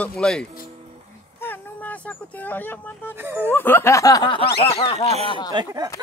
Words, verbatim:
Mulai. Anu mas aku dioyok mantanku.